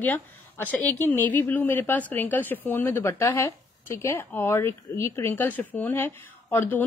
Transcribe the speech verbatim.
गया। अच्छा, एक ये नेवी ब्लू मेरे पास क्रिंकल शिफोन में दुपट्टा है, ठीक है, और ये क्रिंकल शिफोन है और दोनों